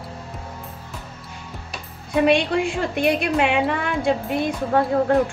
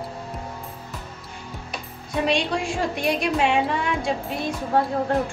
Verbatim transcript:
अच्छा, मेरी कोशिश होती है कि मैं ना जब भी सुबह के अगर